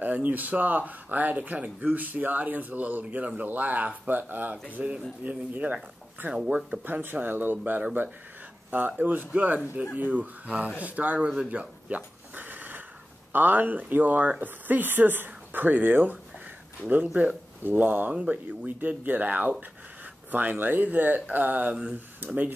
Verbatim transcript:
And you saw I had to kind of goose the audience a little to get them to laugh, but because uh, you, you got to kind of work the punchline a little better. But uh, it was good that you uh, started with a joke. Yeah. On your thesis preview, a little bit long, but we did get out finally that um, made you